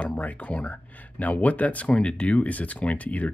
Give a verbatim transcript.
bottom right corner. Now what that's going to do is it's going to either